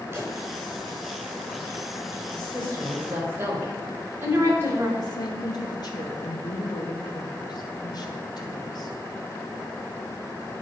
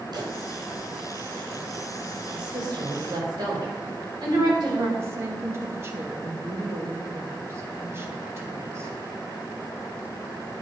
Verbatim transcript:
Sisters left Ellen and directed her to sink into a chair and read the papers and shut the doors.